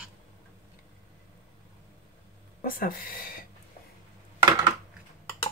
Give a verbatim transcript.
وصافي.